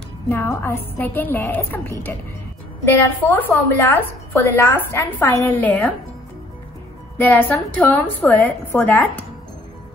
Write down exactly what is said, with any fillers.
Now our second layer is completed. There are four formulas for the last and final layer. There are some terms for it, for that.